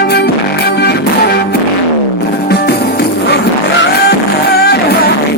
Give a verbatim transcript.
(no speech)